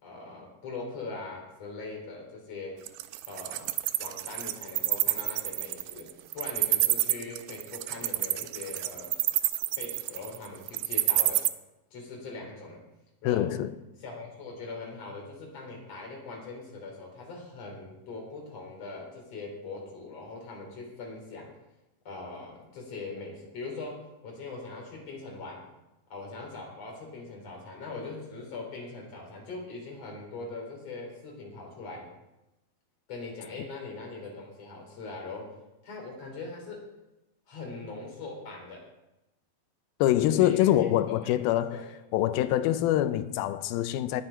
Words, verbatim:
呃部落客啊之类的这些呃网站，你才能够看到那些美食。不然你就是去 Facebook 看有没有一些呃 page， 然后他们去介绍的，就是这两种。嗯，是。小红书我觉得很好的，就是当你打一个关键词的时候，它是很多不同的这些博主，然后他们去分享呃这些美食。比如说我今天我想要去槟城玩啊、呃，我想要找我要吃槟城早餐，那我就只是搜槟城早餐，就已经很多的这些视频跑出来，跟你讲，哎，那里那里的东西好吃啊，然后它我感觉它是很浓缩版的。对，就是就是我我我觉得。我我觉得就是你找资讯在